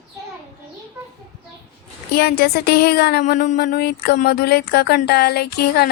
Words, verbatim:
यांच्यासाठी हे गाणं म्हणून म्हणून इतकं मधुला इतका कंटाळा आलाय की हे गाणं